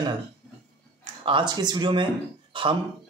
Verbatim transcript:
Channel. आज के इस वीडियो में हम